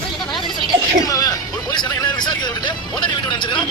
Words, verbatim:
ஒரு போலீஸ்காரன் என்ன விசாரிக்கிறத விட்டு உடனே வீட்டு அனுப்பிச்சிருக்கான்.